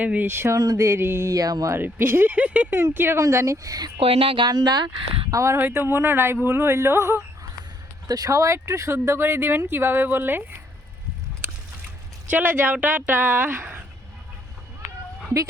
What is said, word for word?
ভীষণ দেরি আমার কীরকম জানি কয় না গানটা আমার হয়তো মনে নাই, ভুল হইল, তো সবাই একটু শুদ্ধ করে দিবেন কিভাবে বলে। চলে যাও, টাটা। বিকাল